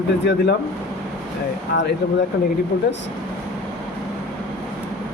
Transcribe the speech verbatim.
Voltage দিয়ে দিলাম, আর এটার মধ্যে একটা নেগেটিভ ভোল্টেজ।